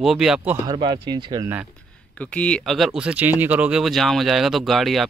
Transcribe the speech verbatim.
वो भी आपको हर बार चेंज करना है, क्योंकि अगर उसे चेंज नहीं करोगे वो जाम हो जाएगा तो गाड़ी आप